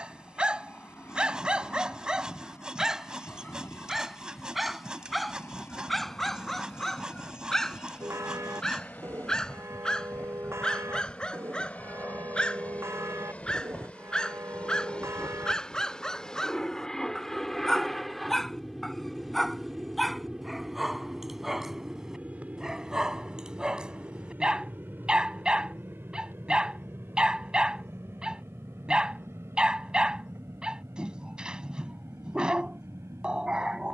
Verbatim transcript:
(no speech)